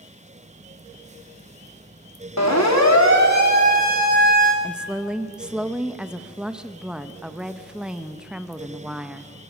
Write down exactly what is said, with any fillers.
And slowly, slowly, as a flush of blood, a red flame trembled in the wire.